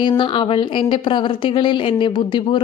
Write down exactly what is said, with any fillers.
അവൾ എൻ്റെ പ്രവൃത്തികളിൽ എന്നെ ബുദ്ധിപൂർവ്വം